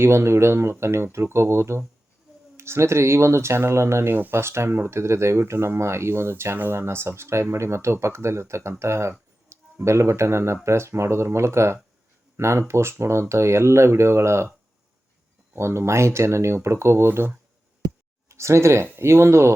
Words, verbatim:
ಈ ಒಂದು ವಿಡಿಯೋದ ಮೂಲಕ ನೀವು ತಿಳ್ಕೋಬಹುದು. ಸ್ನೇಹಿತರೆ, ಈ ಒಂದು ಚಾನಲನ್ನು ನೀವು ಫಸ್ಟ್ ಟೈಮ್ ನೋಡ್ತಿದ್ರೆ ದಯವಿಟ್ಟು ನಮ್ಮ ಈ ಒಂದು ಚಾನಲನ್ನು ಸಬ್ಸ್ಕ್ರೈಬ್ ಮಾಡಿ ಮತ್ತು ಪಕ್ಕದಲ್ಲಿರ್ತಕ್ಕಂತಹ ಬೆಲ್ ಬಟನನ್ನು ಪ್ರೆಸ್ ಮಾಡೋದ್ರ ಮೂಲಕ ನಾನು ಪೋಸ್ಟ್ ಮಾಡುವಂಥ ಎಲ್ಲ ವಿಡಿಯೋಗಳ ಒಂದು ಮಾಹಿತಿಯನ್ನು ನೀವು ಪಡ್ಕೋಬೋದು. ಸ್ನೇಹಿತರೆ, ಈ ಒಂದು